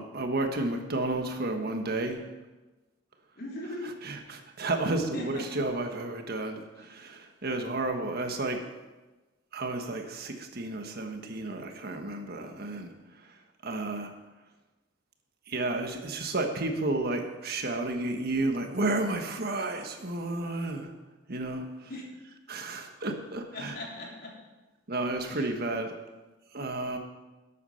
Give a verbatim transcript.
I worked in McDonald's for one day. That was the worst job I've ever done. It was horrible. It's like, I was like sixteen or seventeen, or I can't remember. And uh, yeah, it's, it's just like people like shouting at you, like, "Where are my fries?" You know? No, it was pretty bad. Uh,